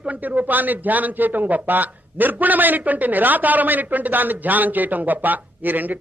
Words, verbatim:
నిర్గుణమైనటువంటి రూపాన్ని ధ్యానం చేయటం గొప్ప, నిర్గుణమైనటువంటి నిరాకారమైనటువంటి దాన్ని ధ్యానం చేయటం గొప్ప. ఈ రెండు